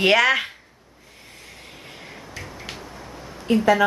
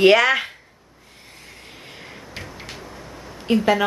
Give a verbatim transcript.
Yeah. Inte nå